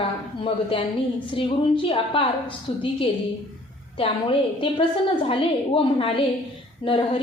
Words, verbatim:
मग त्यांनी श्रीगुरूंची अपार स्तुती केली. त्यामुळे ते प्रसन्न झाले व म्हणाले, नरहरी